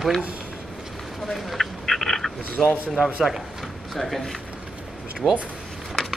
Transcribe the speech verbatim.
Please. I'll make a motion. Missus Alston, do I have a second? Second. Mister Wolf?